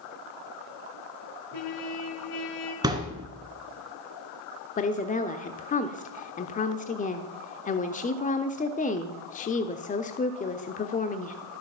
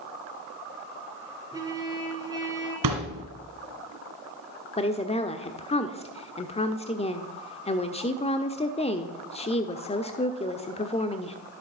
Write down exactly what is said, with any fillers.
But Isabella had promised and promised again, and when she promised a thing, she was so scrupulous in performing it